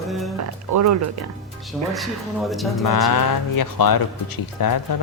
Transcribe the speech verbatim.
اورولوگم. شما چی خانواده چند تا؟ من یه خواهر کوچیک‌تر دارم.